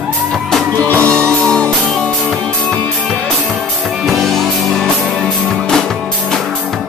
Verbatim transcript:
(no speech)